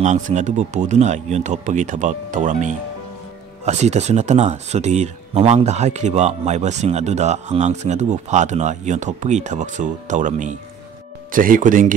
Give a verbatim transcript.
ngang adubu puduna yuntokpagi thabak tawrami asitasu natana Sudhir mamangda haikriba maibasing aduda angangsing adubu phaduna yuntokpagi thabaksu tawrami chahi khudingi